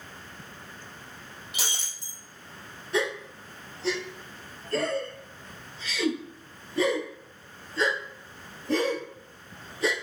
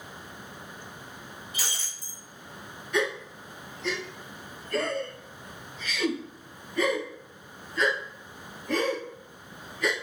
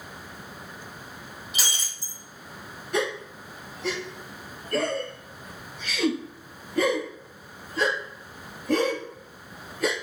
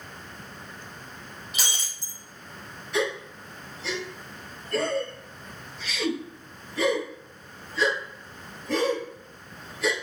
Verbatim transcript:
(no speech)